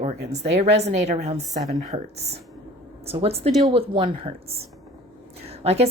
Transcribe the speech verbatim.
organs. They resonate around seven hertz. So what's the deal with one hertz? Like I